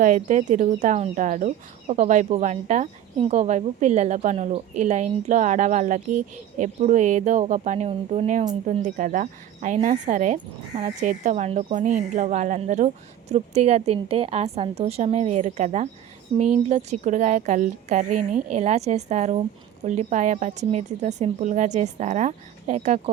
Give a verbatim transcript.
అయితే తిరుగుతూ ఉంటాడు. ఒకవైపు వంట, ఇంకోవైపు పిల్లల పనులు. ఇలా ఇంట్లో ఆడవాళ్ళకి ఎప్పుడు ఏదో ఒక పని ఉంటూనే ఉంటుంది కదా. అయినా సరే మన చేత్తో వండుకొని ఇంట్లో వాళ్ళందరూ తృప్తిగా తింటే ఆ సంతోషమే వేరు కదా. మీ ఇంట్లో చిక్కుడుకాయ కర్రీని ఎలా చేస్తారు? ఉల్లిపాయ పచ్చిమిర్చితో సింపుల్గా చేస్తారా, లేక